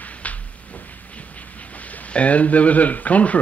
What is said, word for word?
And there was a conference